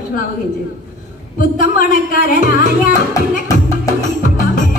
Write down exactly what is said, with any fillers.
പുത്തമ്പണക്കാരനായ